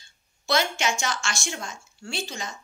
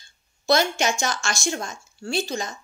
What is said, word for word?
पण त्याचा आशीर्वाद मी तुला